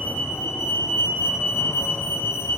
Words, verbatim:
(no speech)